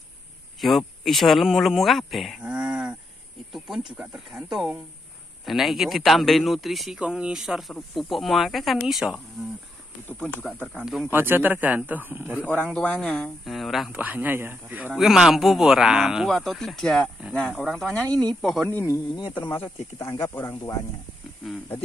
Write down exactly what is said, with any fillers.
Yo iso lemu-lemu kabeh. Nah, itu pun juga tergantung. Nek iki ditambahi nutrisi kok ngisor pupukmu akeh kan iso. Hmm, itu pun juga tergantung dari Ojo tergantung dari orang tuanya. Eh, orang tuanya ya. Kuwi mampu apa ora? Mampu atau tidak. Nah, orang tuanya ini pohon ini ini termasuk kita anggap orang tuanya. Hmm. Jadi